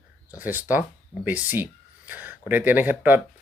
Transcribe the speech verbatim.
যথেষ্ট বেছি গতিকে তেনে ক্ষেত্ৰত